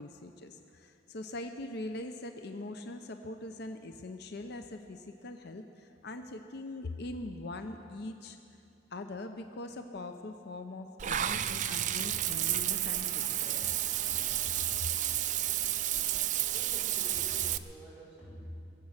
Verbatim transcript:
messages. Society realized that emotional support is an essential as a physical health, and checking in one each other because a powerful form of prevention against loneliness and despair.